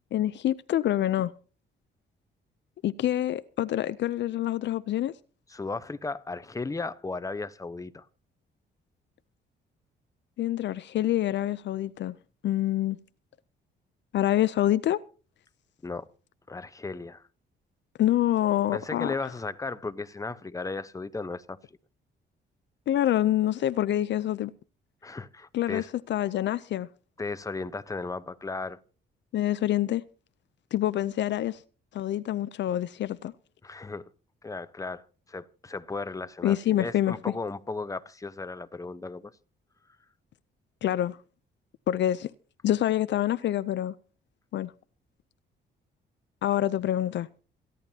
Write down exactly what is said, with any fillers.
En Egipto creo que no. ¿Y qué otra, cuáles eran las otras opciones? Sudáfrica, Argelia o Arabia Saudita. Estoy entre Argelia y Arabia Saudita. Mm, ¿Arabia Saudita? No, Argelia. No. Pensé que le ibas a Ah, sacar porque es en África. Arabia Saudita no es África. claro, no sé por qué dije eso. te- Claro, Te, eso está allá en Asia. te desorientaste en el mapa, claro. Me desorienté. Tipo, pensé Arabia Saudita, mucho desierto. Claro, claro. Se, se puede Y relacionar. sí, me fui, Es me un poco, fui. un poco capciosa era la pregunta, capaz. Claro, porque sí- yo sabía que estaba en África, pero bueno. Ahora tu pregunta.